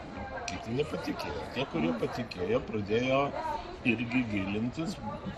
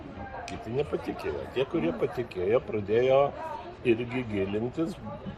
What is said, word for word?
tik nepatikėjo. Tie, kurie patikėjo, pradėjo irgi gilintis,